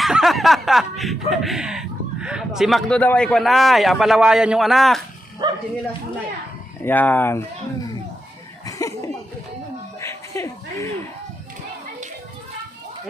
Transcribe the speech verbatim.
Si Macdo daw ay kwan ay, apalawayan yung anak. Yan.